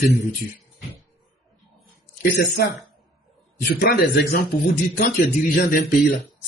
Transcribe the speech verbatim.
de nourriture. Et c'est ça. Je prends des exemples pour vous dire, quand tu es dirigeant d'un pays là,